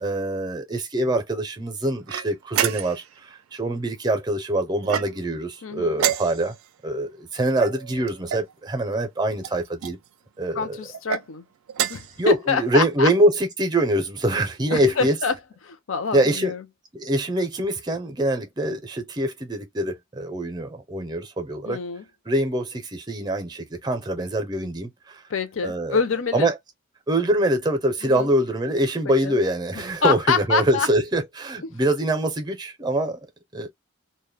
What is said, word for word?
Eee, eski ev arkadaşımızın, işte, kuzeni var. İşte, onun bir iki arkadaşı vardı. Onlarla giriyoruz, Hı hı. eee, hâlâ. Eee, senelerdir giriyoruz mesela. Hep hemen hemen hep aynı tayfa diyelim. Eee Counter Strike mı? Yok, Rai Rainbow Six Siege oynuyoruz bu sefer. Yine F P S. Ya, Vallahi eşim bilmiyorum. eşimle ikimizken genellikle, işte, T F T dedikleri, eee, oyunu oynuyoruz hobi olarak. Hıı. Rainbow Six Siege de yine aynı şekilde. Counter'a benzer bir oyun diyeyim. Peki. Eee, ama Öldürmeli. öldürmeli, tabii, tabii, Hı hı. silahlı öldürmeli. Eşim Peki. bayılıyor yani oynamaya vs. Biraz inanması güç ama, eee